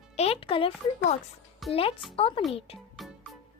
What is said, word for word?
eight colorful box. Let's open it.